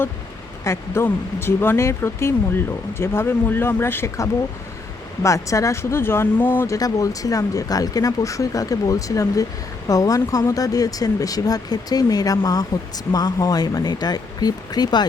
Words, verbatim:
একদম জীবনের প্রতি মূল্য, যেভাবে মূল্য আমরা শেখাবো বাচ্চারা শুধু জন্ম, যেটা বলছিলাম যে কালকে না পরশুই কাকে বলছিলাম যে ভগবান ক্ষমতা দিয়েছেন বেশিরভাগ ক্ষেত্রেই মেয়েরা মা হচ্ছে মা হয়, মানে এটা কৃপা